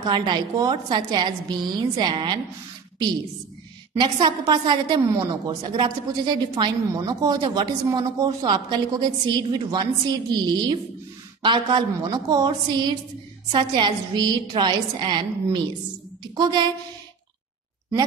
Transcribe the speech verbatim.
called dicot such as beans and peas. Next आपके पास आ जाता है मोनोकोर्स. अगर आपसे पूछा जाए डिफाइन मोनोकोर्स, व्हाट इज मोनोकोर्स, तो आपका लिखोगे seed with one seed leaf are called मोनोकोर्स seeds such as wheat, rice and मेज. ठीक हो गए.